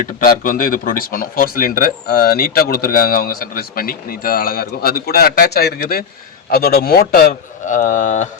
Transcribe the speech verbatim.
Litre dark வந்து இது produce பண்ணும். ஃபோர் சிலிண்டர் நீட்டாக கொடுத்துருக்காங்க அவங்க சென்ட்ரலைஸ் பண்ணி, நீட்டாக அழகாக இருக்கும். அது கூட அட்டாச் ஆகிருக்குது அதோட மோட்டார்